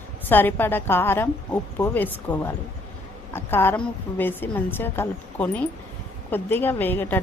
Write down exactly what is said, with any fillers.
సరిపడా కారం ఉప్పు వేసుకోవాలి. ఆ కారం ఉప్పు వేసి మంచిగా కలుపుకొని కొద్దిగా వేగేటట్టు